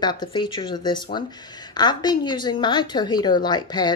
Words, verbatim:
about the features of this one. I've been using my Tohito light pad